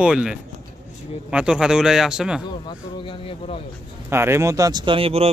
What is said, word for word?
Motorxada ular yaxshimi? Zo'r, motor olganiga bir oy. Ha, remontdan chiqqaniga bir oy